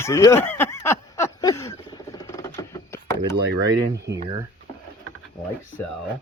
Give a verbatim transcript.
See ya. It would lay right in here, like so.